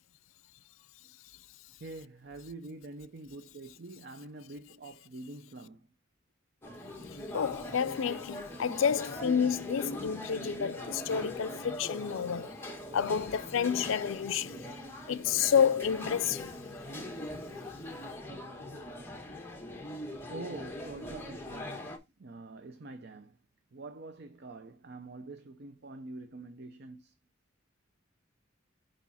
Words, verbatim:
Hey, have you read anything good lately? I'm in a bit of reading slump. Oh, definitely. I just finished this incredible historical fiction novel about the French Revolution. It's so impressive. Oh, historical fiction uh, is my jam. What was it called? I'm always looking for new recommendations.